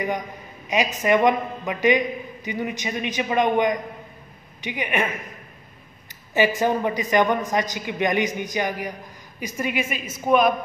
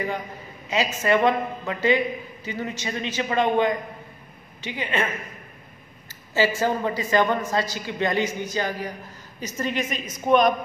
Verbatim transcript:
X seven बटे तीन दूनी छः तो नीचे पड़ा हुआ है, ठीक है, एक्स सेवन बटे सेवन सात छः के बयालीस नीचे आ गया। इस तरीके से इसको आप